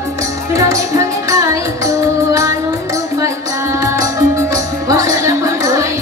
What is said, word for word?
রঙে ঢঙে গাইতো আনন্দ পাইতাম বর্ষা যখন